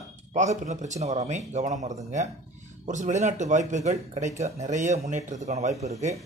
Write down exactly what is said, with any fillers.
பாகப்பிரிவில் பிரச்சனை வராமல் கவனமாக இருந்துங்க. ஒரு சில வெளிநாட்டு வாய்ப்புகள் கிடைக்க நிறைய முன்னேற்றத்துக்கான வாய்ப்பு இருக்குது.